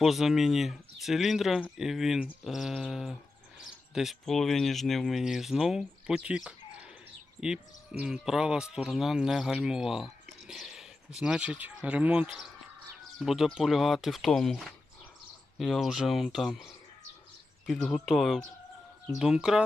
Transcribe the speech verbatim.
по заміні циліндра, і він е, десь в половині жнив мені знову потік, і права сторона не гальмувала. Значить, ремонт буде полягати в тому, я вже вон там підготовив домкрат.